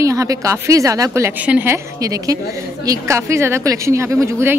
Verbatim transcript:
यहाँ पे काफ़ी ज़्यादा कलेक्शन है। ये देखें, ये काफ़ी ज़्यादा कलेक्शन यहाँ पे मौजूद है।